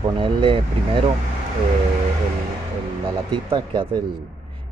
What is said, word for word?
ponerle primero eh, el, el, la latita que hace el,